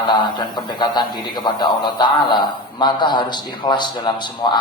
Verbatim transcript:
dan pendekatan diri kepada Allah Ta'ala, maka harus ikhlas dalam semua